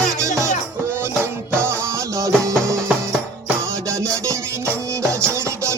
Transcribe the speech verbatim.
ನಿಂತಾಲವಿ ಕಾಡ ನಡುವಿನಿಂದ ಸುರಿದ